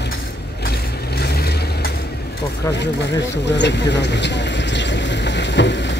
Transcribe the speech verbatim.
Pokażę wam jeszcze dalej kierować.